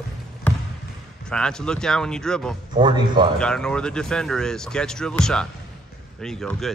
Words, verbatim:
Try not to look down when you dribble. forty-five. You gotta know where the defender is. Catch, dribble, shot. There you go, good.